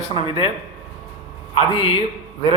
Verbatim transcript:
దర్శనం ఇదే. అది